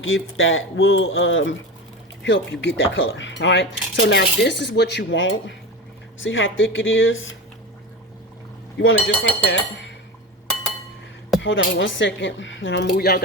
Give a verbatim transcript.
give that will um, help you get that color. All right. So now this is what you want. See how thick it is? You want it just like that. Hold on one second, and I'll move y'all.